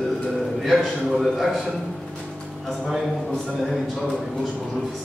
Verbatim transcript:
الرياكشن ولا الاكشن حسب هاي ممكن السنه هذه ان شاء الله ما يكونش موجود في